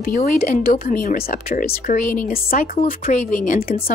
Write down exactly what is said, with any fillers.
opioid and dopamine receptors, creating a cycle of craving and consumption